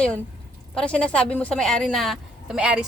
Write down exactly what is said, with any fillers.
Yun, para sinasabi mo sa may-ari na, sa may-ari